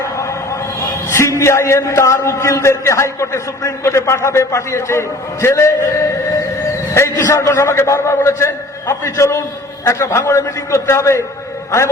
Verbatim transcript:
CPIM তার উকিলদেরকে হাইকোর্টে supreme কোর্টে পাঠাবে, পাঠিয়েছে জেলে। এই তুষার ঘোষ আমাকে বারবার বলেছেন আপনি চলুন একটা ভাঙড়ে মিটিং করতে হবে।